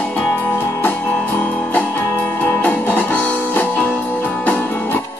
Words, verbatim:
(no speech)